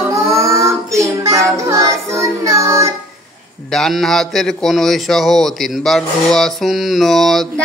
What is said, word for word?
তিনবার ধোয়া সুন্নত। ডান হাতের কনুই সহ তিনবার ধোয়া সুন্নত।